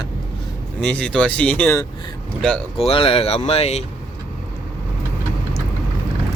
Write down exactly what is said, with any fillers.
Ni situasinya. Budak korang lah ramai.